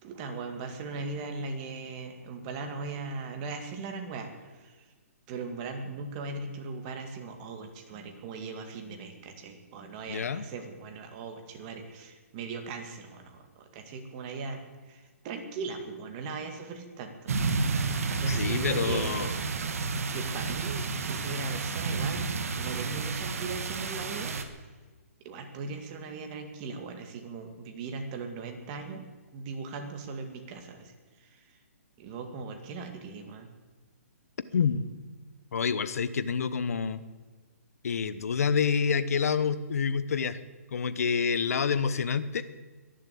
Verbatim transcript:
Puta, weón, va a ser una vida en la que en volar no voy a. No voy a hacer la gran weá. Pero en volar nunca voy a tener que preocupar así como, oh, conchetumare, ¿cómo llego a fin de mes, caché? O no voy a hacer, bueno, oh, conchetumare, me dio cáncer, bueno, caché, como una vida tranquila, pues, no la vaya a sufrir tanto. Entonces, sí, pero. Que para mí, si soy una persona igual, no tengo mucha aspiración en la vida, igual podría ser una vida tranquila, bueno, así como vivir hasta los noventa años dibujando solo en mi casa, así. Y vos, como, ¿por qué la batería igual? Oh, igual sabéis que tengo como eh, duda de a qué lado me gustaría. Como que el lado de emocionante,